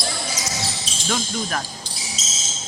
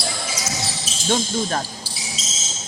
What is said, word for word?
Don't do that.